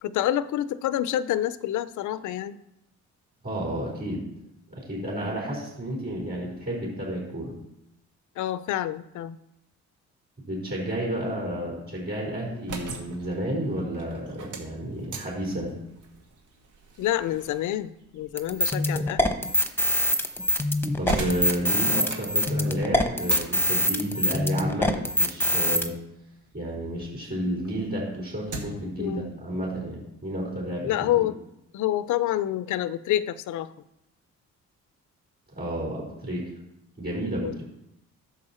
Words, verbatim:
كنت اقول لك كرة القدم شادة الناس كلها بصراحة يعني. اه اه اكيد. اكيد انا انا حاسس ان انت يعني بتحبي تتابعي الكوره. اه فعلا فعلا. بتشجعي بقى بتشجعي الاهلي من زمان ولا يعني حديثا؟ لا، من زمان من زمان بشجع الاهلي. طب آه، مين اكتر مثلا لاعب آه، بتحبيه في الاهلي عامه، مش آه، يعني مش مش في الجيل ده، مش شرط يكون في الجيل مم. ده عامه، يعني مين اكتر لاعب لا، بتحبيه؟ هو هو طبعا كان ابو تريكة بصراحة. اه ابو تريكه، جميله ابو تريكه.